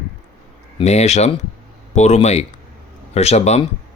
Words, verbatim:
மேஷம் பொறுமை, ரிஷபம்